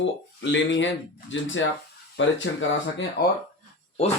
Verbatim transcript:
लेनी है जिनसे आप परीक्षण करा सकें और उस